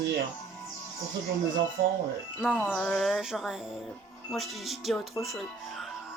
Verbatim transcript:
Pour ceux qui ont des enfants, ouais. Non, euh, j'aurais... Moi, je, je dis autre chose.